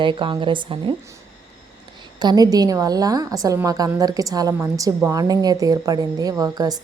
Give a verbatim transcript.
కాంగ్రెస్ అని. కానీ దీనివల్ల అసలు మాకు అందరికీ చాలా మంచి బాండింగ్ అయితే ఏర్పడింది వర్కర్స్కి.